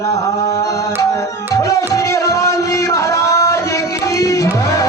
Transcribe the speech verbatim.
बोलो श्री हनुमान जी महाराज की